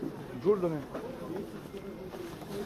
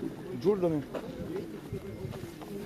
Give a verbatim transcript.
Giordano.